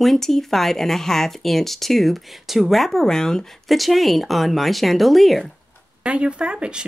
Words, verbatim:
twenty-five and a half inch tube to wrap around the chain on my chandelier. Now your fabric should